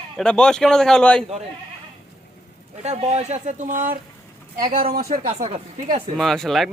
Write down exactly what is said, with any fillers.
এটা বয়স কেমন আছে খাওয়াল ভাই? ধরেন এটার বয়স আছে তোমার এগারো মাসের কাছাকাছি। ঠিক আছে, মাশাআল্লাহ।